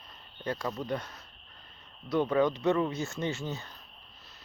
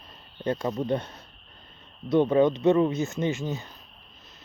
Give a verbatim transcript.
яка буде добре. От беру в їх нижні